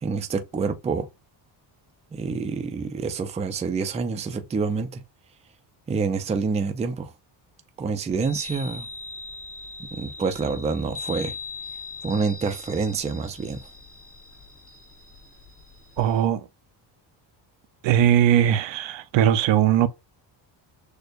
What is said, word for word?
en este cuerpo. Y eso fue hace diez años, efectivamente, y en esta línea de tiempo. ¿Coincidencia? Pues la verdad no fue, fue una interferencia más bien. Oh, eh, pero según lo